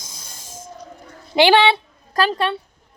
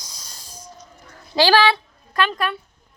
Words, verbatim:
Neymar, come, come.